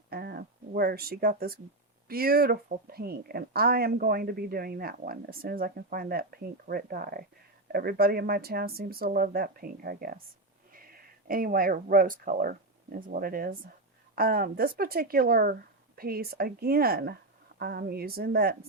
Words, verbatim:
uh, where she got this beautiful pink, and I am going to be doing that one as soon as I can find that pink Rit dye. Everybody in my town seems to love that pink, I guess. Anyway, rose color is what it is. Um, this particular piece, again, I'm using that